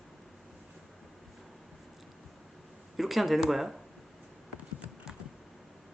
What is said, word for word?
이렇게 하면 되는 거예요.